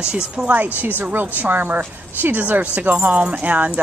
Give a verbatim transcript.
She's polite, she's a real charmer. She deserves to go home and